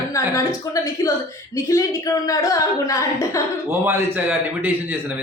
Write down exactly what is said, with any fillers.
నడుచుకుంటా నిఖిల్ నిఖిల్ ఇక్కడ ఉన్నాడు అనుకున్నా అంట. ఓమాదిత్య గారిని ఇమిటేషన్ చేసిన